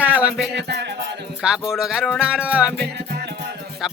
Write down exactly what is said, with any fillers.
కాపుడు కరుణాడు